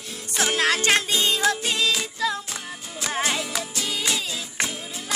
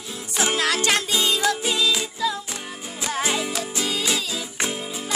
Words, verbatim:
सोना चांदी होती तो